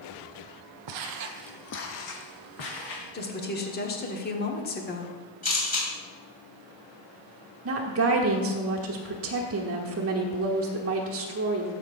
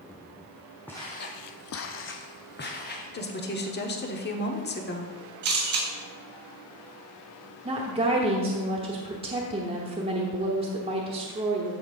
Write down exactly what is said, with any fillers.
Just what you suggested a few moments ago. Not guiding so much as protecting them from any blows that might destroy them.